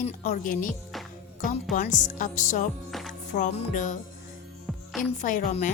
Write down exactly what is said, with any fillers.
inorganic compounds absorbed from the environment